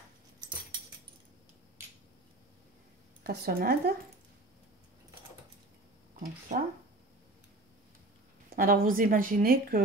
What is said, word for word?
cassonade, comme ça. Alors vous imaginez que